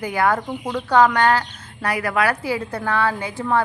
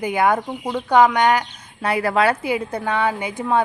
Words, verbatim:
இதை யாருக்கும் கொடுக்காம நான் இதை வளர்த்து எடுத்தேன்னா நிஜமாக